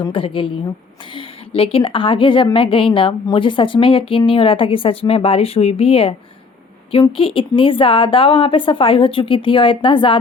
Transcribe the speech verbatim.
तुम करके ली हूँ। लेकिन आगे जब मैं गई ना, मुझे सच में यकीन नहीं हो रहा था कि सच में बारिश हुई भी है, क्योंकि इतनी ज़्यादा वहाँ पे सफाई हो चुकी थी और इतना ज़्यादा